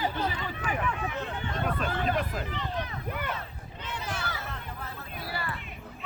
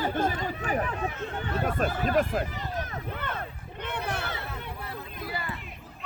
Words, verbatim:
Не бросай, не бросай.